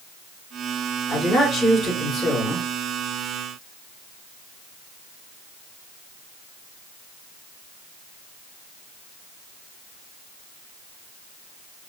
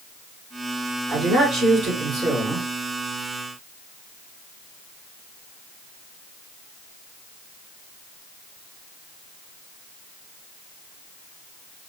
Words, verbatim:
I do not choose to consume.